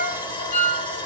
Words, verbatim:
(no speech)